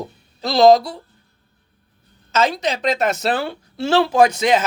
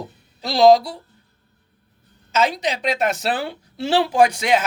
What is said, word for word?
Logo, a interpretação não pode ser errada.